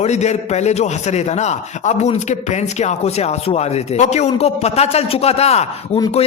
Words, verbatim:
थोड़ी देर पहले जो हंस रहे थे ना, अब उनके फैंस की आंखों से आंसू आ रहे थे क्योंकि उनको पता चल चुका था उनको